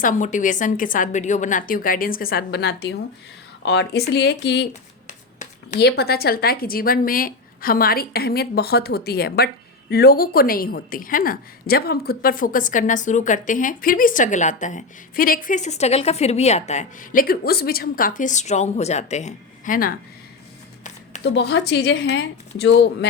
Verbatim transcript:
सब मोटिवेशन के साथ वीडियो बनाती हूँ, गाइडेंस के साथ बनाती हूँ, और इसलिए कि ये पता चलता है कि जीवन में हमारी अहमियत बहुत होती है बट लोगों को नहीं होती है ना। जब हम खुद पर फोकस करना शुरू करते हैं फिर भी स्ट्रगल आता है, फिर एक फेस स्ट्रगल का फिर भी आता है, लेकिन उस बीच हम काफ़ी स्ट्रॉन्ग हो जाते हैं, है ना। तो बहुत चीज़ें हैं जो मैं